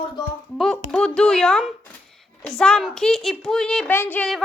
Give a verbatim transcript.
budują zamki i później będzie